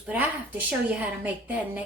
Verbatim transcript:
But I have to show you how to make that next